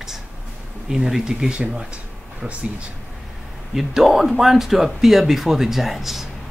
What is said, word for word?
in a litigation what procedure. You don't want to appear before the judge